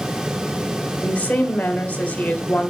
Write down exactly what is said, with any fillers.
In the same manner, says he, one